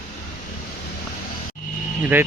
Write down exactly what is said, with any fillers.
ఇదైతే